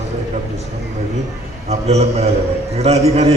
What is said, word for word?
आपल्याला मिळालेलं आहे. क्रीडा अधिकारी